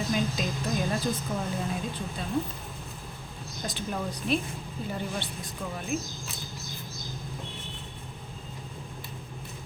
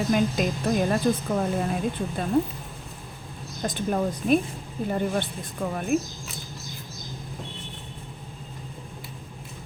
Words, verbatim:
Measurement టేప్తో ఎలా చూసుకోవాలి అనేది చూద్దాము. ఫస్ట్ బ్లౌజ్ని ఇలా రివర్స్ తీసుకోవాలి.